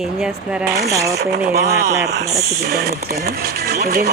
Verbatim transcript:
ఏం చేస్తున్నారా డాబా పైన ఏమేమి మాట్లాడుతున్నారో చూద్దాం వచ్చాను.